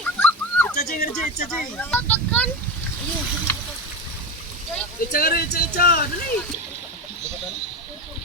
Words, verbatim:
Cacing kerja, cacing. Tekan. Ica, Ica, Ica, Ica, dali.